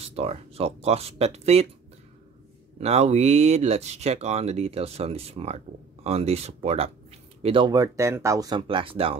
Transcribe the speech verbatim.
store. So cost per feet. Now with let's check on the details on this smart on this product with over ten thousand plus down.